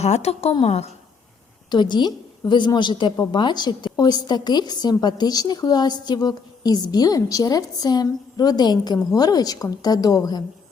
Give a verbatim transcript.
багато комах. Тоді ви зможете побачити ось таких симпатичних ластівок із білим черевцем, руденьким горличком та довгим.